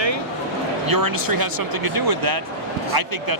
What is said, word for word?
Your industry has something to do with that. I think that's